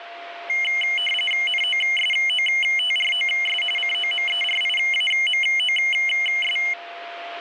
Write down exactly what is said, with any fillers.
(no speech)